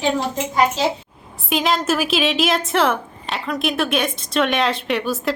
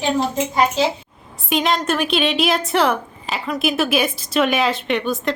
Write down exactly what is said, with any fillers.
এর মধ্যে থাকে। সিনান তুমি কি রেডি আছো? এখন কিন্তু গেস্ট চলে আসবে, বুঝতে